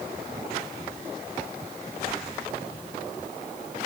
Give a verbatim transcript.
(no speech)